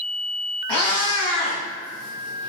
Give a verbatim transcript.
(no speech)